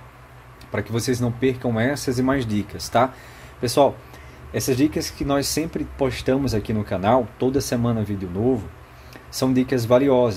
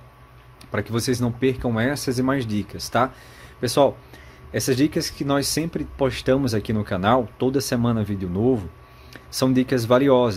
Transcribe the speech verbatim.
para que vocês não percam essas e mais dicas, tá? Pessoal, essas dicas que nós sempre postamos aqui no canal, toda semana vídeo novo, são dicas valiosas.